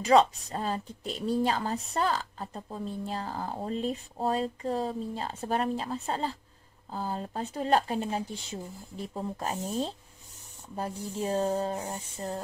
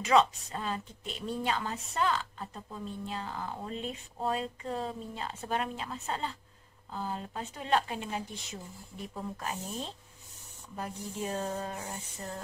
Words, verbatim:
drops uh, titik minyak masak ataupun minyak uh, olive oil ke minyak sebarang minyak masak lah. Uh, lepas tu lapkan dengan tisu di permukaan ni bagi dia rasa